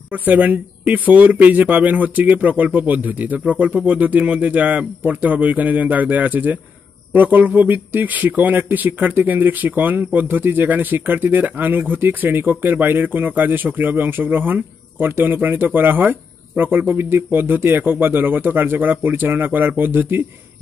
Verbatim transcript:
Seventy four পেজে পাবেন হচ্ছে গিয়ে প্রকল্প পদ্ধতি। তো প্রকল্প পদ্ধতির মধ্যে যা পড়তে হবে ওইখানে যেন দাগ দেওয়া আছে যে প্রকল্প ভিত্তিক শিখন একটি শিক্ষার্থী কেন্দ্রিক শিখন পদ্ধতি যেখানে শিক্ষার্থীদের আনুগতিক শ্রেণীকক্ষের বাইরের কোনো কাজে সক্রিয়ভাবে অংশগ্রহণ করতে অনুপ্রাণিত করা হয়। প্রকল্প ভিত্তিক পদ্ধতি একক বা দলগত কার্যকলাপ পরিচালনা করার পদ্ধতি।